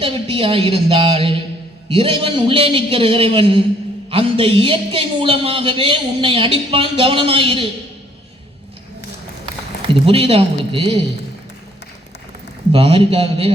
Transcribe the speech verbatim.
வெட்டியாக இருந்தால் இறைவன் உள்ளே நிற்கிற இறைவன் அந்த இயற்கை மூலமாகவே உன்னை அடிப்பான், கவனமாயிரு. இது புரியுதா உங்களுக்கு? இப்போ அமெரிக்காவிலே